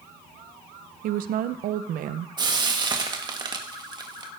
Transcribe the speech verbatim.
He was not an old man.